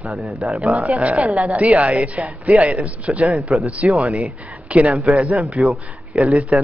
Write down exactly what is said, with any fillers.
darba. Tiegħi, tiegħi, speċjalment produzzjoni, kien hemm pereżempju kelli